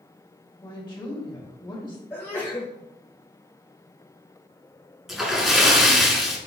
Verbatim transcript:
Why, Julia, what is that?